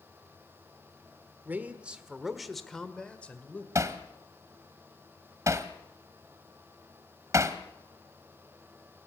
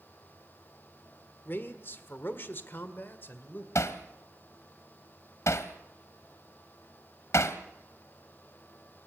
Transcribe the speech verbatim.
Raids, ferocious combats, and loot.